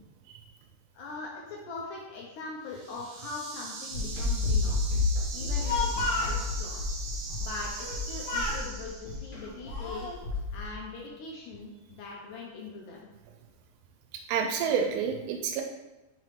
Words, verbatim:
Uh, it's a perfect example of how something becomes the norm, even if it has its flaws. But it's still incredible to see the detail and dedication that went into them. Absolutely. It's like